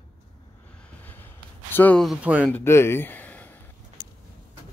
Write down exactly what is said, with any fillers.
So the plan today